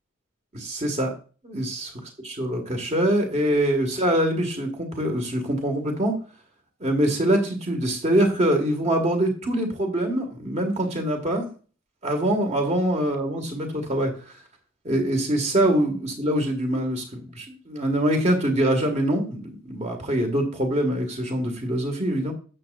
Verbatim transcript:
C'est ça. Il faut que ça soit sur le cachet et ça, à la limite, je compré je comprends complètement, heu, mais c'est l'attitude. C'est-à-dire qu'ils vont aborder tous les problèmes, même quand il y en a pas, avant avant, heu, avant de se mettre au travail et et c'est ça où c'est là où j'ai du mal parce que j un Américain te dira jamais non. Bon après il y a d'autres problèmes avec ce genre de philosophie évidemment.